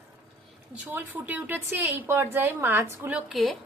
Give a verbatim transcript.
ঝোল ফুটে উঠেছে। এই পর্যায়ে মাছগুলোকে